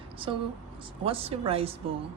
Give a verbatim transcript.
So, what's your rice bowl?